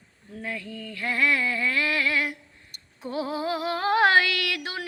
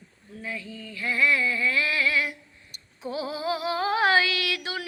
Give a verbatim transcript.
नहीं है कोई दुनिया